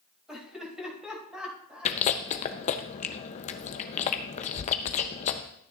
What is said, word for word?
(no speech)